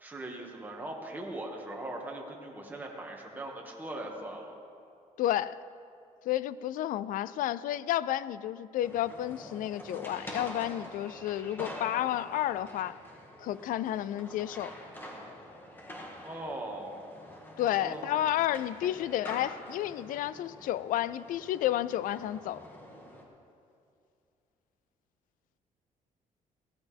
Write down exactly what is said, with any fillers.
是这意思吧？然后赔我的时候，他就根据我现在买什么样的车来算了。对，所以就不是很划算。所以要不然你就是对标奔驰那个九万，要不然你就是如果八万二的话，可看他能不能接受。哦。对，八万二你必须得还，因为你这辆车是九万，你必须得往九万上走。